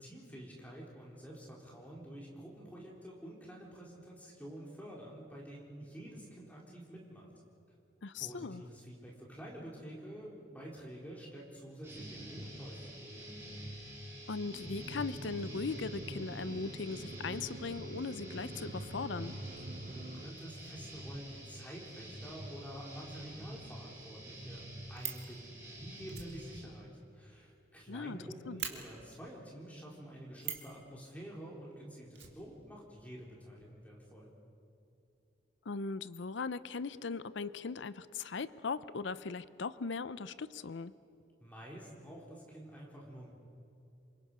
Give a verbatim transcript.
Teamfähigkeit und Selbstvertrauen durch Gruppenprojekte und kleine Präsentationen fördern, bei denen jedes Kind aktiv mitmacht. Ach so. Positives Feedback für kleine Beträge, Beiträge stärkt zusätzlich den Teamgeist. Und wie kann ich denn ruhigere Kinder ermutigen, sich einzubringen, ohne sie gleich zu überfordern? Du könntest feste Rollen wie Zeitwächter oder Materialverantwortliche einbinden. Die geben dir die Sicherheit. Na, Kleingruppen interessant. oder Zweierteams schaffen eine geschützte Atmosphäre und gezieltes Lob macht jede Beteiligung wertvoll. Und woran erkenne ich denn, ob ein Kind einfach Zeit braucht oder vielleicht doch mehr Unterstützung? Meist braucht das Kind einfach nur